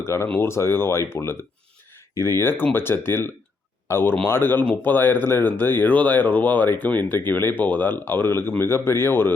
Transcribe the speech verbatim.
க்கான நூறு சதவீதம் வாய்ப்பு உள்ளது. இதை இழக்கும் பட்சத்தில் ஒரு மாடுகள் முப்பதாயிரத்துல இருந்து எழுபதாயிரம் ரூபாய் வரைக்கும் இன்றைக்கு விலை போவதால் அவர்களுக்கு மிகப்பெரிய ஒரு